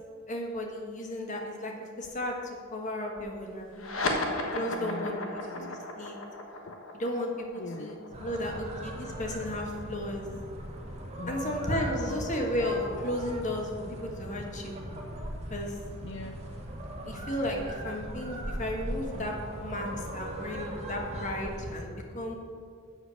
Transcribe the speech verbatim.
everybody using that is like a facade to cover up your vulnerability. You just don't want people to see it. You don't want people Yeah. to, to know that okay, this person have flaws. And sometimes it's also a way of closing doors for people to hurt you. Because Yeah. you feel like if I'm being if I remove that mask that I'm wearing, that pride and become